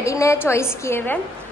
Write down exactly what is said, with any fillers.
daddy ने choice किए हुए